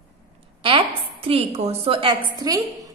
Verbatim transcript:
x three को. So x three